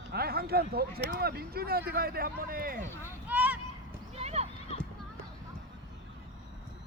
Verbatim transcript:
아, 한 칸 더. 재웅아, 민준이한테 가야 돼, 한 번에.